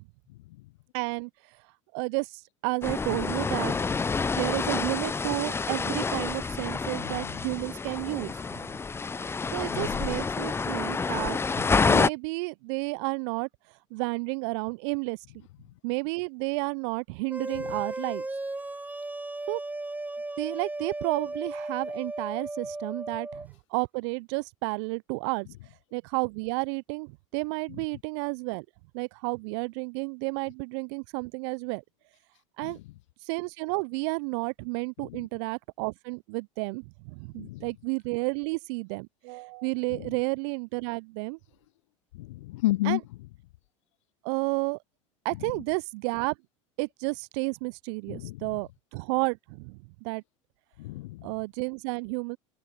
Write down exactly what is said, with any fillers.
And uh, just as I told you that there is a limit to every kind of senses that humans can use. So it just makes me think that maybe they are not wandering around aimlessly. Maybe they are not hindering our lives. So they like they probably have entire system that operate just parallel to ours. Like how we are eating, they might be eating as well. Like how we are drinking, they might be drinking something as well. And since you know we are not meant to interact often with them, like we rarely see them, we la- rarely interact them. And Mm-hmm. uh I think this gap, it just stays mysterious. The thought that uh, jinns and humans